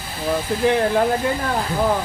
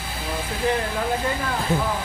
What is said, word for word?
Oh, sige, lalagay na. Oh.